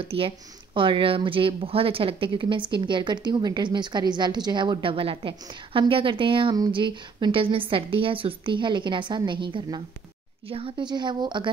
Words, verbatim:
होती है और मुझे बहुत अच्छा लगता है क्योंकि मैं स्किन केयर करती हूँ। विंटर्स में उसका रिजल्ट जो है वो डबल आता है। हम क्या करते हैं, हम जी विंटर्स में सर्दी है, सुस्ती है, लेकिन ऐसा नहीं करना। यहाँ पे जो है वो अगर